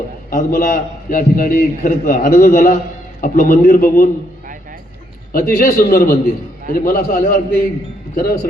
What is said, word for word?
आज मला या ठिकाणी खरंच आनंद झाला आपलं मंदिर बघून. अतिशय सुंदर मंदिर. म्हणजे मला असं आल्यावर ते खरं